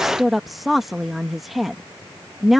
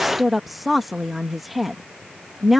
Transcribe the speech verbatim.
stood up saucily on his head.